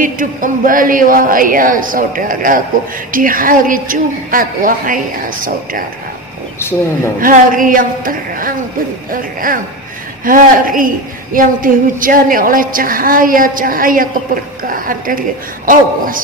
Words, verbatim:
hidup kembali wahai ya saudaraku di hari Jumat wahai ya saudaraku. Hari yang terang benderang, hari yang dihujani oleh cahaya-cahaya keberkahan dari Allah